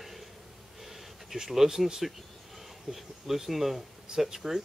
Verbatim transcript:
just loosen the loosen the set screw.